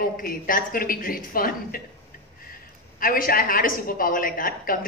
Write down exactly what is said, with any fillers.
Okay, that's gonna be great fun. I wish I had a superpower like that. Come